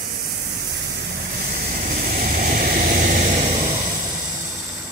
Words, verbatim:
(no speech)